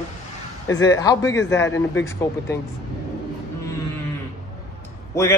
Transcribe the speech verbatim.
Is it, how big is that in the big scope of things? Mm, we got